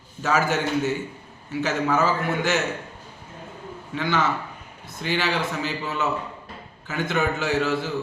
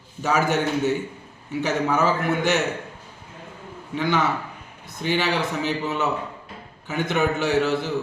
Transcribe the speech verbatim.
దాడి జరిగింది. ఇంకా అది మరవక ముందే నిన్న శ్రీనగర్ సమీపంలో కణితి రోడ్లో ఈరోజు